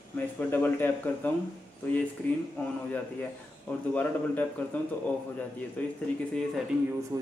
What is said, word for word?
मैं इस पर डबल टैप करता हूँ तो ये स्क्रीन ऑन हो जाती है और दोबारा डबल टैप करता हूँ तो ऑफ हो जाती है। तो इस तरीके से ये सेटिंग यूज़ हो